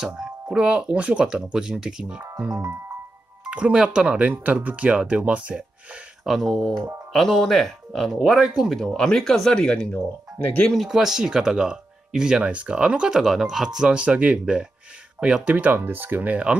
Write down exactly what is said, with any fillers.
たね。これは面白かったの、個人的に。うん。これもやったな、レンタル武器屋でおまっせ。あの、あのね、あの、お笑いコンビのアメリカザリガニのね、ゲームに詳しい方がいるじゃないですか。あの方がなんか発案したゲームでやってみたんですけどね、アメ